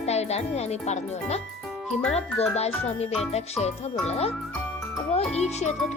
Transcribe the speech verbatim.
ആയിട്ടാണ് ഞാൻ ഈ പറഞ്ഞു വന്ന ഹിമവത് ഗോപാൽ സ്വാമി വേട്ട ക്ഷേത്രമുള്ളത്. അപ്പോൾ ഈ ക്ഷേത്രത്തിൽ